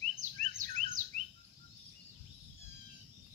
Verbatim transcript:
(no speech)